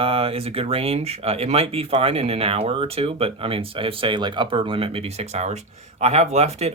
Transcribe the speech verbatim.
uh, is a good range. Uh, it might be fine in an hour or two, but I mean, I say like upper limit, maybe six hours. I have left it